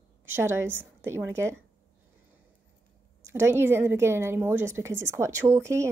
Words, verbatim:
shadows that you want to get. I don't use it in the beginning anymore just because it's quite chalky